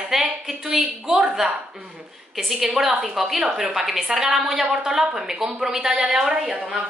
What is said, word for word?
que estoy gorda, que sí que he engordado cinco kilos, pero para que me salga la molla por todos lados, pues me compro mi talla de ahora y a tomar.